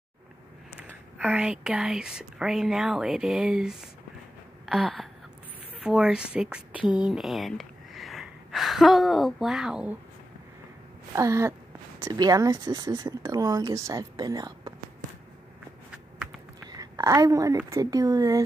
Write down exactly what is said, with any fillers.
Alright guys, right now it is uh, four sixteen and oh wow. Uh, to be honest, this isn't the longest I've been up. I wanted to do this